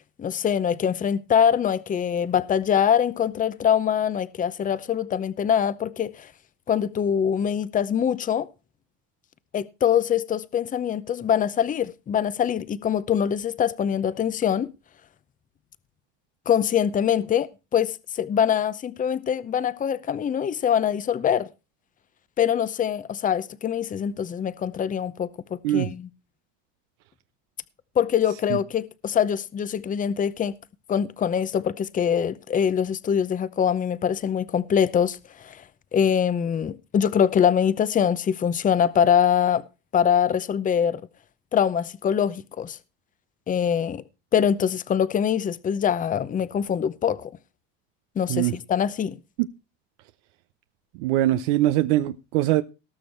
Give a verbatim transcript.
No sé, no hay que enfrentar, no hay que batallar en contra del trauma, no hay que hacer absolutamente nada, porque cuando tú meditas mucho, eh, todos estos pensamientos van a salir, van a salir, y como tú no les estás poniendo atención conscientemente, pues se, van a simplemente van a coger camino y se van a disolver. Pero no sé, o sea, esto que me dices entonces me contraría un poco porque, Mm, porque yo creo sí. que, o sea, yo, yo soy creyente de que con, con esto, porque es que eh, los estudios de Jacob a mí me parecen muy completos. Em, yo creo que la meditación sí funciona para, para resolver traumas psicológicos. Eh, pero entonces con lo que me dices, pues ya me confundo un poco. No sé si Mm. están así. Bueno, sí, no sé, tengo cosas.